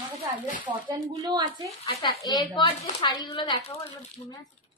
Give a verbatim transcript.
আমার কাছে আজকে কটন গুলো আছে। আচ্ছা এরপর যে শাড়িগুলো দেখাবো এবার মনে আছে